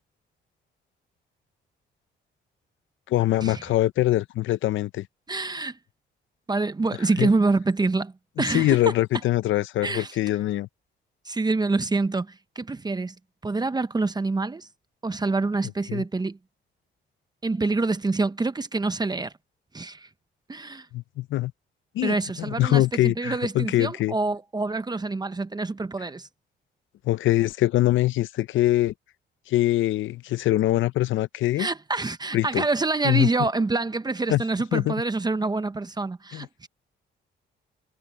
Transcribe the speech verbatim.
Pues me, me acabo de perder completamente. Vale, bueno, si quieres vuelvo a repetirla. Sí, re- repíteme otra vez, a ver, porque Dios mío. Sí, Dios mío, lo siento. ¿Qué prefieres? ¿Poder hablar con los animales o salvar una especie de Ok. peli en peligro de extinción? Creo que es que no sé leer. Pero eso, salvar una Ok, especie en peligro de ok, extinción ok, o, o hablar con los animales, o tener superpoderes. ok, es que cuando me dijiste que, que, que ser una buena persona, ¿qué? Ah, Frito. claro, eso lo añadí yo, en plan, ¿qué prefieres tener superpoderes o ser una buena persona?